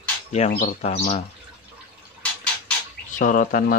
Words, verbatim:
Yang pertama, sorotan